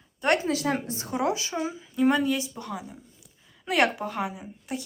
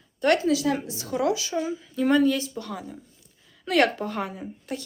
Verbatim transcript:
Давайте почнемо з хорошого, і в мене є погане. Ну, як погане? Так